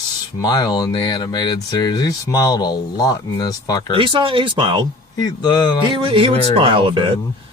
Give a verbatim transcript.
smile in the animated series. He smiled a lot in this fucker. He saw. He smiled. He uh, he would he would smile often. a bit.